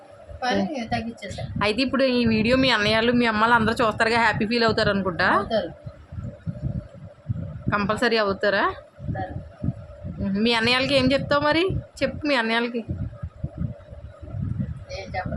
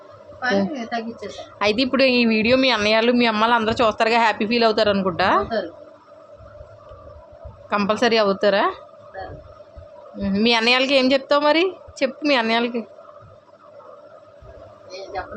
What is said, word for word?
అయితే ఇప్పుడు ఈ వీడియో మీ అన్నయ్యలు మీ అమ్మలు అందరూ చూస్తారుగా, హ్యాపీ ఫీల్ అవుతారు అనుకుంటా. కంపల్సరీ అవుతారా? మీ అన్నయ్యలకి ఏం చెప్తావు మరి? చెప్పు మీ అన్నయ్యలకి.